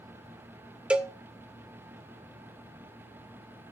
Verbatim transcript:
(no speech)